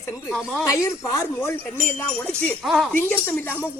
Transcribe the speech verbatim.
சென்று தயிர் பார் மோல் வெண்ணெய் எல்லாம் உடைச்சு திங்கத்தம் இல்லாம